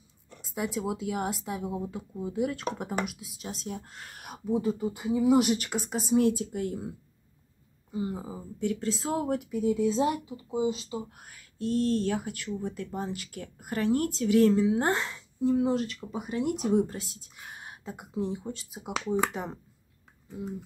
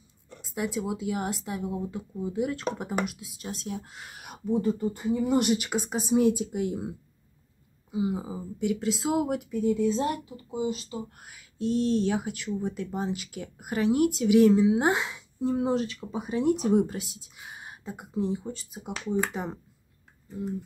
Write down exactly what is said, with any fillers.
Кстати, вот я оставила вот такую дырочку, потому что сейчас я буду тут немножечко с косметикой перепрессовывать, перерезать тут кое-что. И я хочу в этой баночке хранить временно, немножечко похоронить и выбросить, так как мне не хочется какую-то